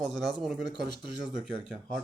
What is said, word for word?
fazla lazım. Onu böyle karıştıracağız dökerken.